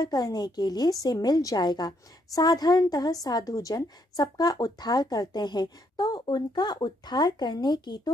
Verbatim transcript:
करने के लिए से मिल जाएगा। साधारणतः साधुजन सबका उद्धार करते हैं, तो उनका उद्धार करने की तो